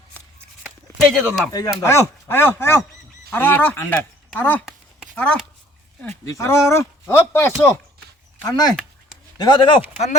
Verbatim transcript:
এই যে ধরলাম আয়ো আয়ো আয়ো আরো আরো আন্ডার আরো আরো আরো আরো ও পাঁচশো আর নাই দেখাও দেখাও আর